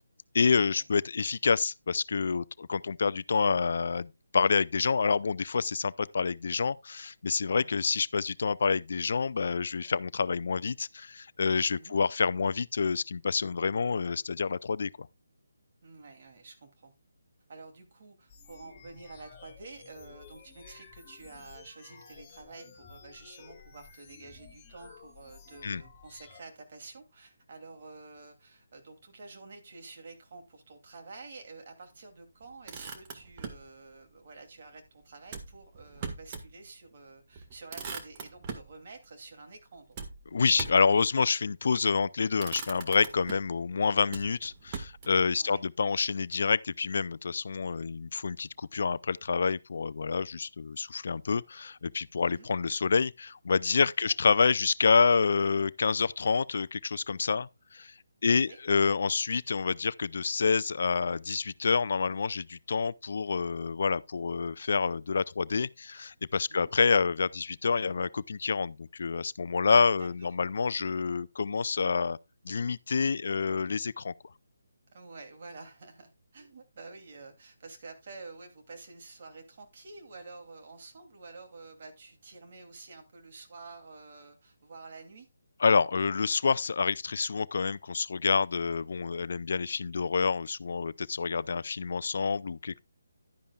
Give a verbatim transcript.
Et heu, je peux être efficace parce que aut quand on perd du temps à parler avec des gens alors bon, des fois, c'est sympa de parler avec des gens, mais c'est vrai que si je passe du temps à parler avec des gens, bah, je vais faire mon travail moins vite, heu, je vais pouvoir faire moins vite, heu, ce qui me passionne vraiment, heu, c'est-à-dire la trois D, quoi. Ouais, ouais, je comprends. Alors du coup, pour en revenir à la trois D, heu, donc tu m'expliques que tu as choisi le télétravail pour, heu, bah, justement pouvoir te dégager du temps pour, heu, Mmh. te consacrer à ta passion. Alors, heu heu, donc toute la journée, tu es sur écran pour ton travail. Heu, à partir de quand est-ce que tu, heu, voilà, tu arrêtes ton travail pour, heu, basculer sur, heu, sur la trois D et donc te remettre sur un écran donc? Oui, alors heureusement, je fais une pause, heu, entre les deux, hein. Je fais un break quand même au moins vingt minutes, heu, histoire de Ouais. pas enchaîner direct et puis même, de toute façon, heu, il me faut une petite coupure après le travail pour, heu, voilà, juste, heu, souffler un peu et puis pour aller Mmh. prendre le soleil. On va dire que je D'accord. travaille jusqu'à, heu, quinze heures trente, heu, quelque chose comme ça et Oui. heu, ensuite, on va dire que de seize à dix-huit heures, normalement, j'ai du temps pour, heu, voilà, pour, heu, faire, heu, de la trois D et parce Mmh. qu'après, heu, vers dix-huit heures, il y a ma copine qui rentre donc heu, à ce moment-là, heu, D'accord. normalement, je commence à limiter, heu, les écrans, quoi. Ouais, voilà. Bah oui, heu, parce qu'après, heu, ouais, vous passez une soirée tranquille ou alors, heu, ensemble ou alors, heu, bah, tu t'y remets aussi un peu le soir, heu, voire la nuit? Alors, heu, le soir, ça arrive très souvent quand même qu'on se regarde, heu, bon, elle aime bien les films d'horreur, heu, souvent, on va peut-être se regarder un film ensemble ou quelque